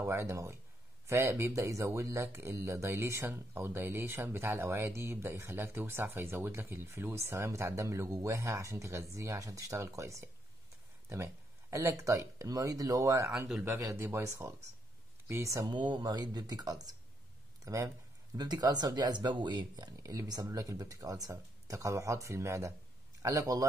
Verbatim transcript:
اوعيه دمويه، فبيبدا يزود لك الدايليشن او الدايليشن بتاع الاوعيه دي، يبدا يخليك توسع فيزود لك الفلو السوام بتاع الدم اللي جواها عشان تغذيها عشان تشتغل كويس يعني. تمام. قال لك طيب المريض اللي هو عنده البارير دي بايظ خالص بيسموه مريض بيبتيك ألسر. تمام. البيبتيك ألسر دي اسبابه ايه؟ يعني اللي بيسبب لك البيبتيك ألسر تقرحات في المعده. قال لك والله